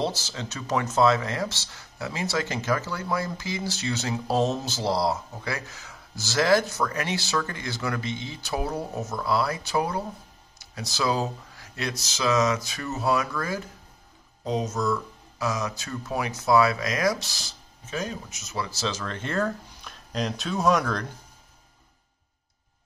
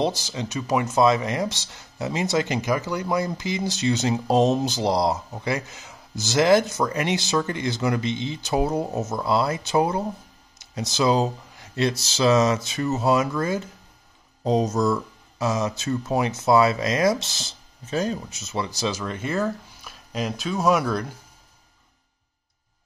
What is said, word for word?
volts and two point five amps. That means I can calculate my impedance using Ohm's law. Okay, Z for any circuit is going to be E total over I total, and so it's uh, two hundred over uh, two point five amps. Okay, which is what it says right here, and two hundred